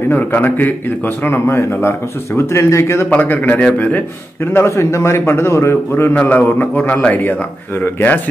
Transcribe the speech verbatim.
இன்னொரு கணக்கு இதுக்கோசரம் நம்ம நல்லா இருக்கும். ஸோ செவுத்துல எழுதி வைக்கிறது பழக்கம் இருக்கு நிறைய பேர் இருந்தாலும். ஸோ இந்த மாதிரி பண்றது ஒரு ஒரு நல்ல ஒரு நல்ல ஐடியா தான். ஒரு கேஸ்